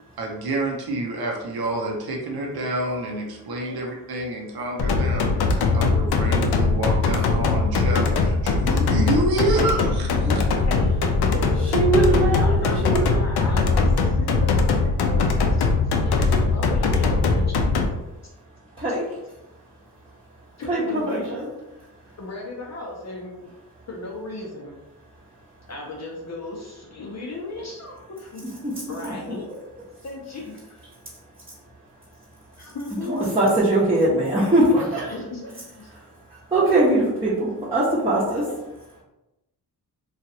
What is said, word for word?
I guarantee you, after y'all had taken her down and explained everything and calmed her down, I would have randomly walked down the hall and shouted, she was around. She was around. Take, take probation. Ran in the house and for no reason. I would just go Scooby-Doo. Right. Sausage your head, ma'am. Okay, beautiful people. Us the pastas.